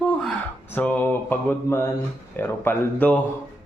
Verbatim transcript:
So, pagod man, pero paldo.